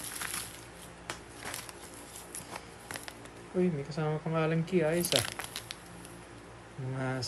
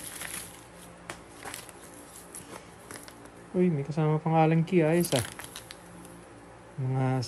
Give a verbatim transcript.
Uy, may kasama pangalang key ayos ah. Mga